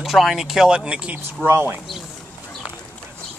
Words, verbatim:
trying to kill it and it keeps growing.